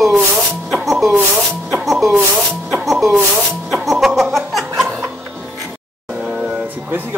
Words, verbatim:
C'est précis comme